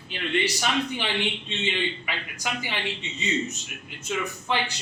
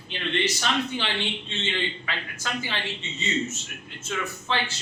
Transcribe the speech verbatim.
you know, there's something I need to, you know, I, it's something I need to use. It, it sort of fakes